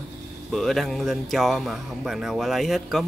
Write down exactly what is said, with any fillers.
bữa đăng lên cho mà không bạn nào qua lấy hết. Có